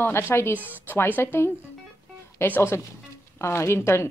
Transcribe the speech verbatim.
I tried this twice, I think. It's also uh, it didn't turn